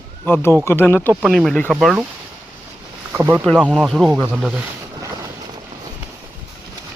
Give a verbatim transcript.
ਆ ਦੋ ਕੁ ਦਿਨ ਧੁੱਪ ਨਹੀਂ ਮਿਲੀ ਖੱਬਲ ਨੂੰ, ਖੱਬਲ ਪੀਲਾ ਹੋਣਾ ਸ਼ੁਰੂ ਹੋ ਗਿਆ ਥੱਲੇ ਤੇ।